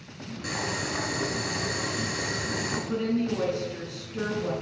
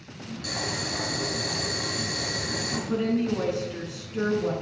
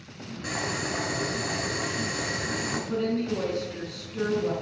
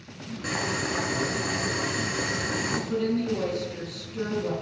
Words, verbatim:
Put in the oysters, stir well.